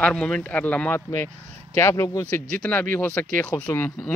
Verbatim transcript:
हर moment हर लम्हात में कि आप लोगों से जितना भी हो सके खूबसूरत